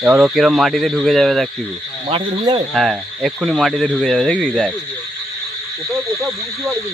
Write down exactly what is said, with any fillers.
এবার ও কিরম মাটিতে ঢুকে যাবে দেখ তুই। মাটিতে ঢুকে যাবে? হ্যাঁ এক্ষুনি মাটিতে ঢুকে যাবে, দেখবি দেখ।